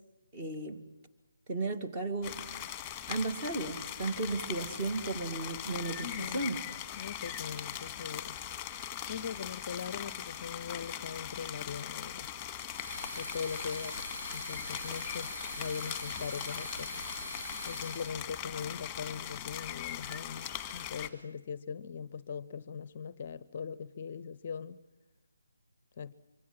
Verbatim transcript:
eh, tener a tu cargo ambas áreas, tanto investigación como monetización. No sé cómo hablar una situación igual está entre el área de todo lo que va. Entonces no es que vayamos a estar esas cosas, es simplemente como un impactado en todo lo que es investigación y han puesto a dos personas, una que va a ver todo lo que es fidelización, o sea,